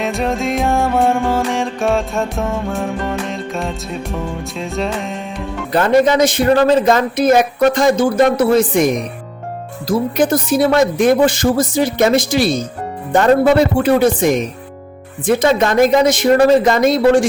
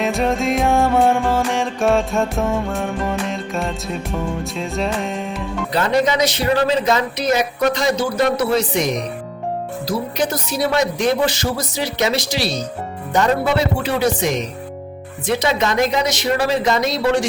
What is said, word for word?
যদি আমার মনের কথা তোমার মনের কাছে পৌঁছে যায়। গানে গানে শিরোনামের গানটি এক কথায় দুর্দান্ত হয়েছে। ধূমকেতু সিনেমায় দেব ও শুভশ্রীর কেমিস্ট্রি দারুণভাবে ফুটে উঠেছে, যেটা গানে গানে শিরোনামের গানেই বলে